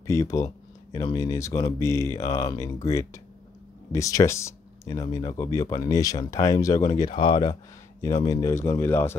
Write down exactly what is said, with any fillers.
people, you know what I mean, is going to be um, in great distress. You know what I mean, they're going to be upon the nation. Times are going to get harder. You know what I mean, there's going to be lots of